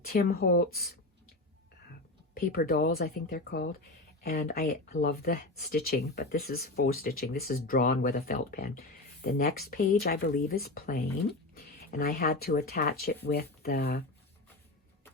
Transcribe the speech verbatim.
Tim Holtz uh, paper dolls, I think they're called. And I love the stitching, but this is faux stitching. This is drawn with a felt pen. The next page, I believe, is plain. And I had to attach it with the